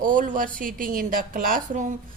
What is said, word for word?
all were sitting in the classroom